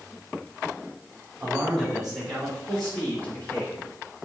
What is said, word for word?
Alarmed at this, they galloped full speed to the cave.